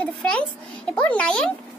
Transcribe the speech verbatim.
friends, இப்போ ninth